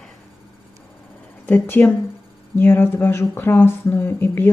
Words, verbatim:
Затем я развожу красную и белую